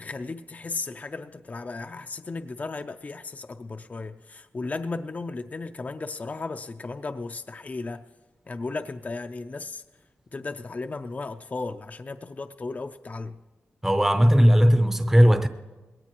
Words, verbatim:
تخليك تحس الحاجه اللي انت بتلعبها. حسيت ان الجيتار هيبقى فيه احساس اكبر شويه. واللي اجمد منهم الاتنين الكمانجه الصراحه، بس الكمانجه مستحيله. يعني بيقول لك انت يعني الناس بتبدا تتعلمها من وهي اطفال، عشان هي بتاخد وقت طويل قوي في التعلم. هو عامة الآلات الموسيقية الوترية